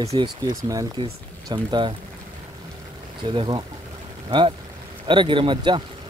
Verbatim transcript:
ऐसी इसकी स्मेल की क्षमता है। ये देखो, हाँ अरे गिर मत जा।